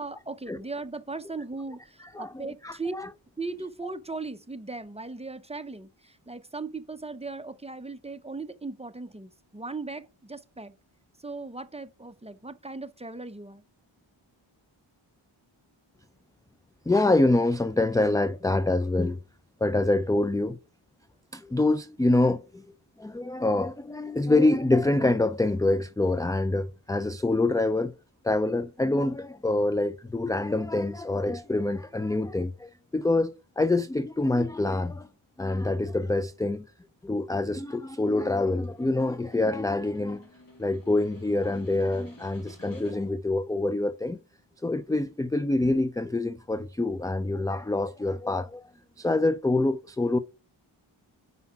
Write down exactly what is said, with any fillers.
uh, okay, they are the person who uh, make three three to four trolleys with them while they are traveling. Like some peoples are there, okay, I will take only the important things, one bag just pack. So what type of, like, what kind of traveler you are? Yeah, you know, sometimes I like that as well. But as I told you, those, you know, uh, it's very different kind of thing to explore. And uh, as a solo traveler, traveler, I don't uh, like do random things or experiment a new thing because I just stick to my plan, and that is the best thing to as a sto- solo travel. You know, if you are lagging in like going here and there and just confusing with your over your thing, so it will it will be really confusing for you and you lo- lost your path. So as a solo solo